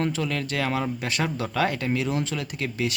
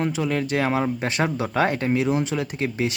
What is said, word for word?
অঞ্চলের যে আমার ব্যাসার্ধটা এটা মেরু অঞ্চলের থেকে বেশি